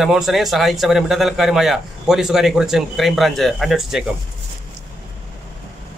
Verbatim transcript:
മോൺസനെ സഹായിച്ചവരും ഇടനിലക്കാരുമായ പോലീസുകാരെ കുറിച്ചും ക്രൈംബ്രാഞ്ച് അന്വേഷിച്ചേക്കും.